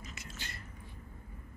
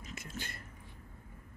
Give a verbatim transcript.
Okay.